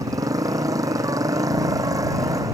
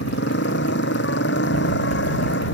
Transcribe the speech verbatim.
(no speech)